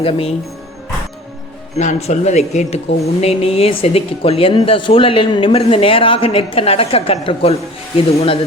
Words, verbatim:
தங்கமே, நான் சொல்வதை கேட்டுக்கோ. உன்னை நீயே செதுக்கிக்கொள். எந்த சூழலிலும் நிமிர்ந்து நேராக நிற்க நடக்க கற்றுக்கொள். இது உனது